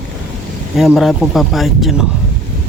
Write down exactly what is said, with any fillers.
Ayan, marami pong papait dyan, oh.